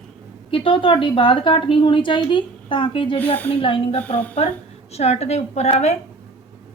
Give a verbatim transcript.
ਕਿਤੋਂ ਤੁਹਾਡੀ ਬਾਦ ਘਾਟ ਨਹੀਂ ਹੋਣੀ ਚਾਹੀਦੀ, ਤਾਂ ਕਿ ਜਿਹੜੀ ਆਪਣੀ ਲਾਈਨਿੰਗ ਆ ਪ੍ਰੋਪਰ ਸ਼ਰਟ ਦੇ ਉੱਪਰ ਆਵੇ।